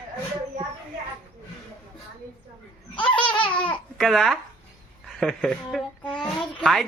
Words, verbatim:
కదా హాయ్